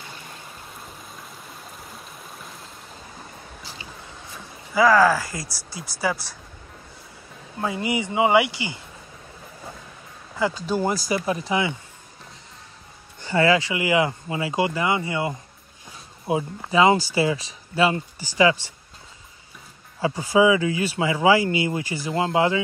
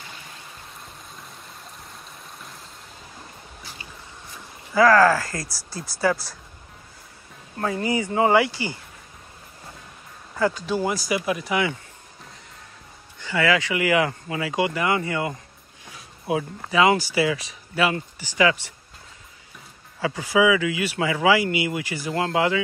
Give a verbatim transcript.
Ah, I hate steep steps. My knees no likey. Have to do one step at a time. I actually, uh, when I go downhill or downstairs, down the steps, I prefer to use my right knee, which is the one bothering